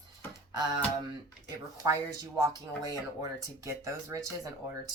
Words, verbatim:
Um, it requires you walking away in order to get those riches, in order